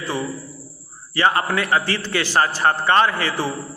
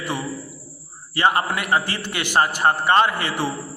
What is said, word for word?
हेतु या अपने अतीत के साक्षात्कार हेतु